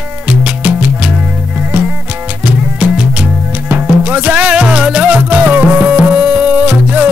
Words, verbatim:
kò sẹ́rọ̀ lóko.